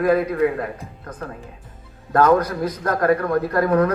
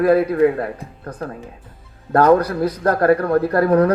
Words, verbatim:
Reality वेगळा आहे, तसं नाही आहे. दहा वर्ष मी सुद्धा कार्यक्रम अधिकारी म्हणून